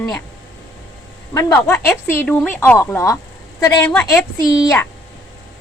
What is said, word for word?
เนี่ยมันบอกว่า เอฟ ซี ดูไม่ออกเหรอแสดงว่า เอฟ ซี อ่ะ